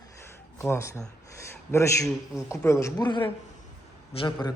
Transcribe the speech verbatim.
Класно. До речі, купили ж бургери. Вже перекусили.